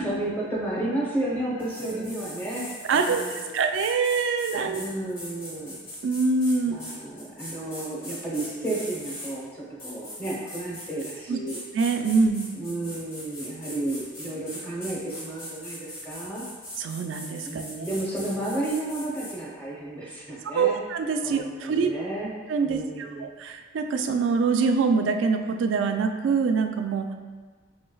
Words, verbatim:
そういうこともありますよね、お年寄りにはね。あるんですかね。うん、うん、あのやっぱり精神がこうちょっとこうね不安定だし、ね、うん、うん、やはりいろいろと考えてしまうんじゃないですか。そうなんですかね。でもその周りの者たちが大変ですよね。そうなんですよ。振りね。るんですよ。なんかその老人ホームだけのことではなく、なんかも